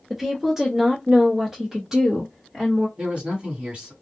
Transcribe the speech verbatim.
The people did not know what he could do, and were There was nothing here so